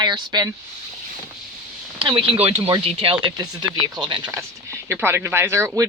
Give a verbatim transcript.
tire spin. And we can go into more detail if this is the vehicle of interest. Your product advisor would